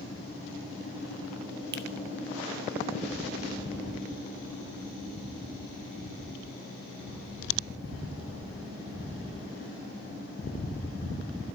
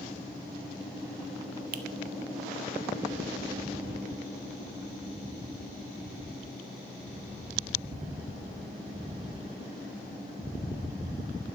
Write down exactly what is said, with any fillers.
(no speech)